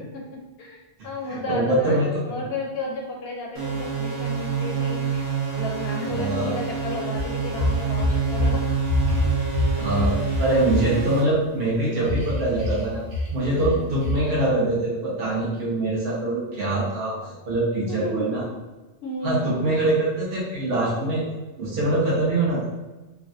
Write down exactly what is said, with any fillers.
हाँ, होता और होता बर्तन था। वर्तन। और फिर उसके बाद जब पकड़े जाते थे तो हमेशा नीचे भी मतलब मैम को बस उसी का हाँ चक्कर लगवाती थी कि काम कराओ, ये करो। हाँ, अरे मुझे तो मतलब मैं भी जब भी पकड़ा जाता था ना, मुझे तो धूप में खड़ा कर देते थे, पता नहीं क्यों मेरे साथ और क्या था, मतलब टीचर को है ना, हाँ, हुँ। धूप में खड़े करते थे, फिर लास्ट में उससे मतलब खत्म नहीं होना था।